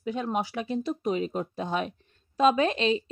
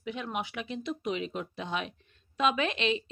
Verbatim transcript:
Special মশলা কিন্তু তৈরি করতে হয়। তবে এই